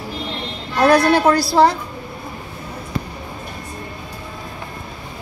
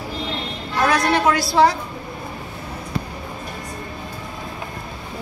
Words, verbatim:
আৰু এজনে কৰি চোৱা